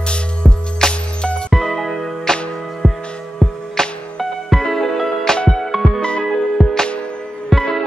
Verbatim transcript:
(no speech)